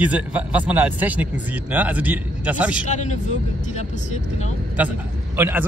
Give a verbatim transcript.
diese, was man da als Techniken sieht, ne? Also die, das habe ich gerade eine Würge, die da passiert, genau. Das, und also